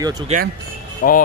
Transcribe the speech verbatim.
हो चुके हैं और